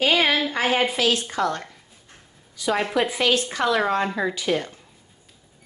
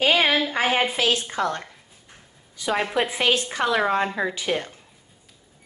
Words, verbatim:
And I had face color. So I put face color on her too.